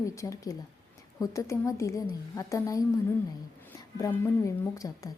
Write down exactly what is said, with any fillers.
विचार केला होतं तेव्हा दिलं नाही, आता नाही म्हणून नाही. ब्राह्मण विमुख जातात,